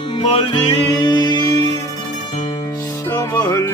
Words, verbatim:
멀리 저 멀리